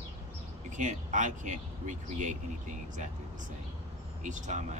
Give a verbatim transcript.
you can't, I can't recreate anything exactly the same. Each time I